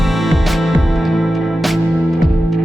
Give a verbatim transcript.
(no speech)